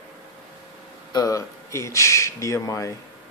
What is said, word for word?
uh, H D M I